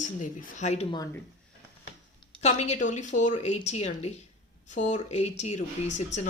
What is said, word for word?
high demanded. Coming at only four eighty only. four eighty rupees. It's an